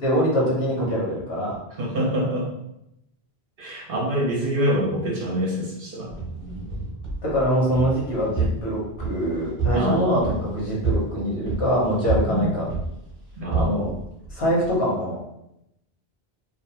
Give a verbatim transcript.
で、降りた時にかけられるから。だからもうその時期はジップロック、大事なものはとにかくジップロックに入れるか、持ち歩かないか。あの、財布とかも、